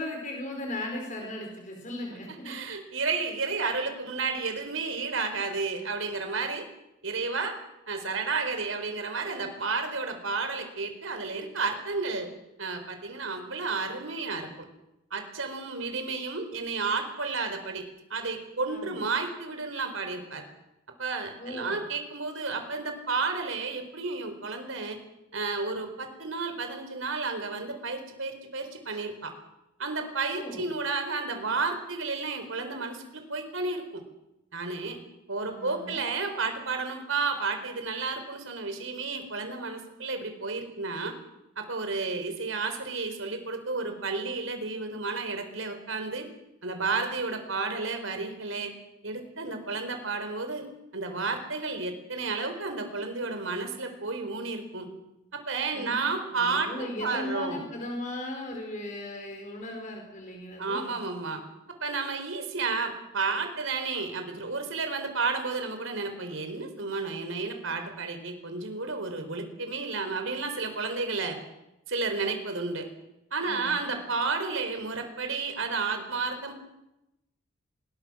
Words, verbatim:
கேட்கும்போது நானே சரணடிச்சிட்டேன். சொல்லுங்க. இறை இறை அருளுக்கு முன்னாடி எதுவுமே ஈடாகாது அப்படிங்கிற மாதிரி, இறைவா சரணாகதி அப்படிங்கிற மாதிரி அந்த பாரதியோட பாடலை கேட்டு அதில் இருக்க அர்த்தங்கள் பார்த்தீங்கன்னா அவ்வளோ அருமையாக இருக்கும். அச்சமும் மிடிமையும் என்னை ஆட்கொள்ளாதபடி அதை கொன்று மாய்த்து விடுன்னுலாம் பாடியிருப்பார். அப்போ இதெல்லாம் கேட்கும்போது அப்போ இந்த பாடலை எப்படியும் என் குழந்தை ஒரு பத்து நாள் பதினஞ்சு நாள் அங்கே வந்து பயிற்சி பயிற்சி பயிற்சி பண்ணியிருப்பான். அந்த பயிற்சியினூடாக அந்த வார்த்தைகள் எல்லாம் என் குழந்தை மனசுக்குள்ள போய்த்தானே இருக்கும். நான் ஒரு போக்கில் பாட்டு பாடணும்ப்பா, பாட்டு இது நல்லா இருக்கும்னு சொன்ன விஷயமே என் குழந்தை மனசுக்குள்ள இப்படி போயிருக்குன்னா, அப்போ ஒரு இசை ஆசிரியை சொல்லி கொடுத்து ஒரு பள்ளியில் தெய்வீகமான இடத்துல உட்காந்து அந்த பாரதியோட பாடலை வரிகளை எடுத்து அந்த குழந்தை பாடும்போது அந்த வார்த்தைகள் எத்தனை அளவுக்கு அந்த குழந்தையோட மனசுல போய் ஊனி இருக்கும். அப்ப நான் பாட்டு பாடுறோம். ஆமா ஆமா. அப்ப நம்ம ஈஸியா பாட்டு தானே அப்படின்னு சொல்லி ஒரு சிலர் வந்து பாடும்போது நம்ம கூட நினைப்போம், என்ன சும்மா நொயன பாட்டு பாடிட்டே கொஞ்சம் கூட ஒரு ஒழுக்கமே இல்லாம அப்படின்லாம் சில குழந்தைகளை சிலர் நினைப்பது உண்டு. ஆனா அந்த பாடலை முறைப்படி அது ஆத்மார்த்தம்